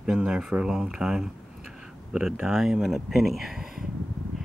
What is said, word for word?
Been there for a long time, but a dime and a penny.